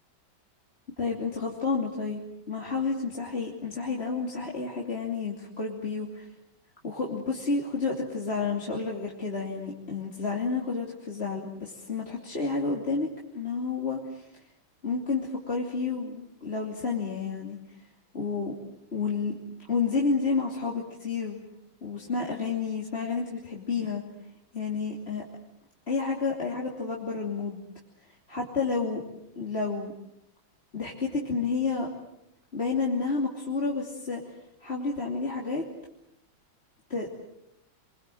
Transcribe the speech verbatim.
طيب انت غلطانة. طيب ما حاولي تمسحي، امسحي ده وامسحي اي حاجة يعني تفكرك بيه. وبصي خدي وقتك في الزعل، انا مش هقولك غير كده يعني. انت زعلانة خدي وقتك في الزعل، بس ما تحطيش اي حاجة قدامك ان هو ممكن تفكري فيه لو لثانية يعني. و... وال... وانزلي انزلي مع اصحابك كتير، واسمعي اغاني، اسمعي اغاني انت بتحبيها يعني. آه، اي حاجة، اي حاجة تطلعك بره المود. حتى لو لو ضحكتك ان هي باينة انها مكسورة، بس حاولي تعملي حاجات